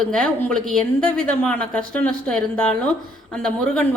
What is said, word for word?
உங்களுக்கு எந்த விதமான கஷ்ட நஷ்டம் இருந்தாலும் அந்த முருகன்